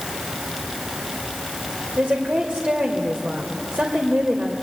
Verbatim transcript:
There's a great stirring in Islam, something moving on